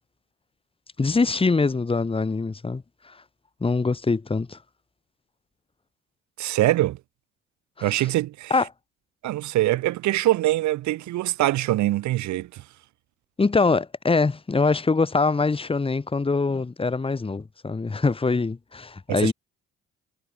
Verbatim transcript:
Desisti mesmo do, do anime, sabe? Não gostei tanto. Sério? Eu achei que você. Ah, Ah, não sei. É, é porque é shonen, né? Tem que gostar de shonen, não tem jeito. então, é, eu acho que eu gostava mais de Shonen quando eu era mais novo, sabe? Foi. Aí você